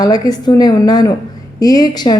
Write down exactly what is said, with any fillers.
ఆలకిస్తూనే ఉన్నాను. ఈ క్షణం